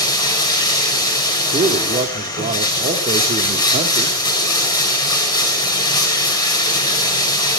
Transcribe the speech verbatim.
Clearly, luck has brought us also to a new country.